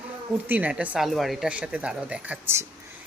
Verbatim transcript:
কুর্তি না, এটা সালোয়ার, এটার সাথে দাঁড়াও দেখাচ্ছি।